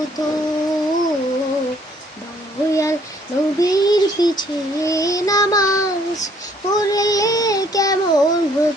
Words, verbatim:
দয়াল নবীর পিছে নামাজ পড়লে কেমন